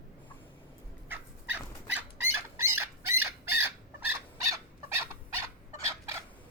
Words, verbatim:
(no speech)